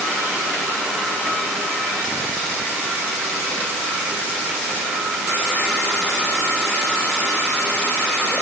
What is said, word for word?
(no speech)